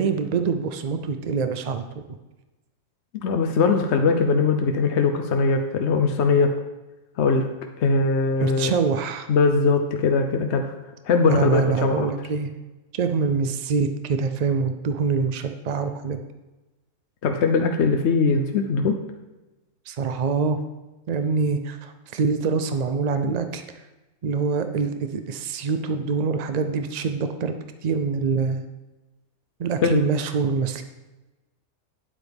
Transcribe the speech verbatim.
جايب البيض والبقسماط ويتقلي يا باشا على طول. اه بس برضه خلي بالك البانيه برضه بيتعمل حلو كصينية اللي هو مش صينية. هقول لك آه متشوح. بالظبط كده كده كده بحبه انا، خلي الله بالك متشوح ينور اكتر. عليك، أجمل من الزيت كده فاهم، والدهون المشبعة والحاجات دي. انت بتحب الاكل اللي فيه زيوت ودهون؟ بصراحة اه يا ابني، أصل دي دراسة معمولة عن الأكل، اللي هو ال- ال- الزيوت والدهون والحاجات دي بتشد أكتر بكتير من ال- من الأكل المشوي والمسلوق.